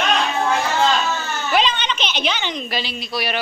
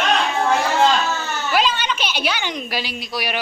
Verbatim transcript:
Walang anak eh. Ayan, ang galing ni Kuya Ro.